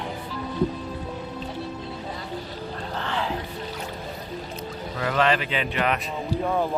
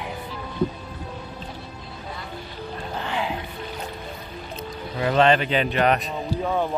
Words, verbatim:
We're alive again, Josh. Oh, we are alive.